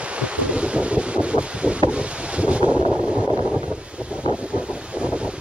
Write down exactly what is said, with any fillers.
(no speech)